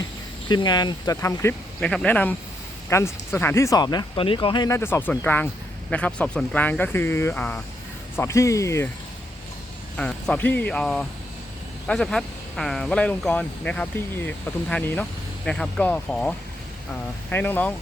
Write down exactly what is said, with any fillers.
ทีมงานจะทำคลิปนะครับแนะนำการสถานที่สอบนะตอนนี้เขาให้น่าจะสอบส่วนกลางนะครับสอบส่วนกลางก็คืออ่าสอบที่อ่าสอบที่อ่าราชภัฏอ่าวลัยลงกรณ์นะครับที่ปทุมธานีเนาะนะครับก็ขออ่าให้น้องๆ